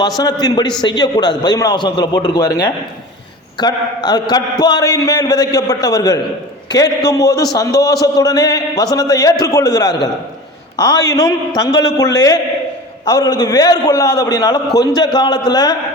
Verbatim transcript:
வசனத்தின்படி செய்யக்கூடாது. பதிமூணாம் வசனத்தில் போட்டிருக்கு பாருங்க, கற்பாறையின் மேல் விதைக்கப்பட்டவர்கள் கேட்கும் போது சந்தோஷத்துடனே வசனத்தை ஏற்றுக்கொள்ளுகிறார்கள், ஆயினும் தங்களுக்குள்ளே அவர்களுக்கு வேர் கொள்ளாதபடினால கொஞ்ச காலத்தில்